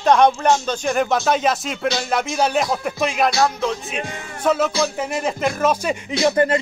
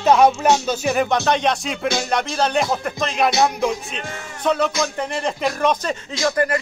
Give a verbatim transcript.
estás hablando? Si es de batalla, sí, pero en la vida lejos te estoy ganando, sí. Solo con tener este roce y yo tener